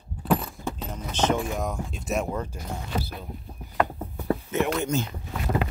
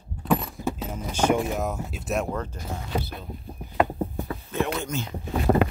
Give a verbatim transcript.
And I'm going to show y'all if that worked or not. So bear with me.